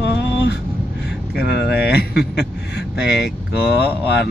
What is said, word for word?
Oh, keren. Teko warna